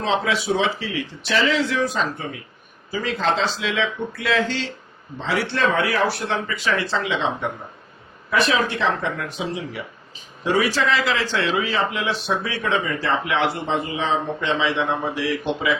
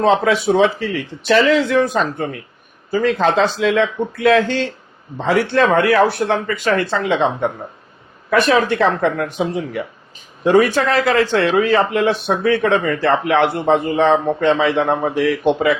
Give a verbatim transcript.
वापरायला सुरुवात केली तर चॅलेंज देऊन सांगतो मी, तुम्ही खात असलेल्या कुठल्याही भारीतल्या भारी औषधांपेक्षा हे चांगलं काम करणार. कशावरती काम करणार समजून घ्या. तर रुईचं काय करायचंय, रुई आपल्याला सगळीकडे मिळते, आपल्या आजूबाजूला मोकळ्या मैदानामध्ये, कोपऱ्या